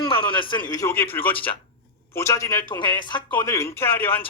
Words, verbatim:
만 원을 쓴 의혹이 불거지자 보좌진을 통해 사건을 은폐하려 한